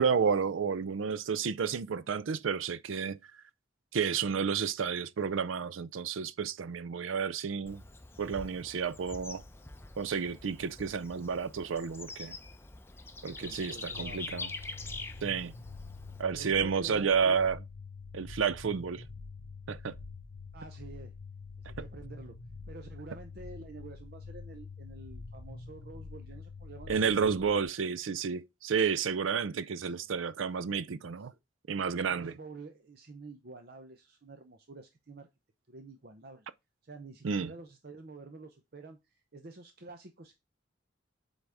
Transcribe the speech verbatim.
o, o alguno de estas citas importantes, pero sé que, que es uno de los estadios programados, entonces pues también voy a ver si por la universidad puedo conseguir tickets que sean más baratos o algo, porque, porque sí, está complicado. Sí, a ver si vemos allá el flag football. Ah, sí, eh, eso hay que aprenderlo. Pero seguramente la inauguración va a ser en el, en el famoso Rose Bowl, yo no sé cómo le llaman En el ustedes. Rose Bowl, sí, sí, sí. Sí, seguramente que es el estadio acá más mítico, ¿no? Y más El Rose grande. Bowl es inigualable, eso es una hermosura, es que tiene una arquitectura inigualable. O sea, ni siquiera Mm, los estadios modernos lo superan. Es de esos clásicos